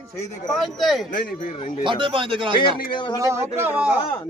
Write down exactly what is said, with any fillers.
ਸਹੀ ਤੇ ਕਰਾ ਪੰਜ ਤੇ ਨਹੀਂ ਨਹੀਂ ਫੇਰ ਰਹਿੰਦੇ ਸਾਡੇ ਪੰਜ ਤੇ ਕਰਾ ਫੇਰ ਨਹੀਂ ਮੈਂ ਸਾਡੇ ਪੰਜ ਤੇ ਕਰਾਉਂਦਾ